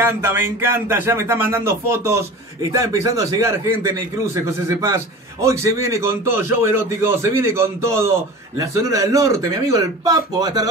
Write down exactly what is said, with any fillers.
Me encanta, me encanta, ya me están mandando fotos, está empezando a llegar gente en el cruce, José Cepaz. Hoy se viene con todo, show erótico, se viene con todo. La Sonora del Norte, mi amigo el Papo va a estar